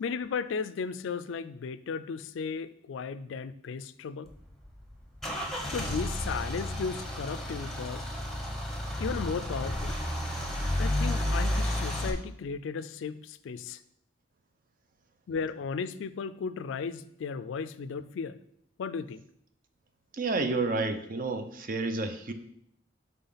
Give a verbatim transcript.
Many people test themselves like better to say quiet than face trouble. So this silence gives corrupt people even more powerful. I think I wish society created a safe space where honest people could raise their voice without fear. What do you think? Yeah, you're right. You know, fear is a huge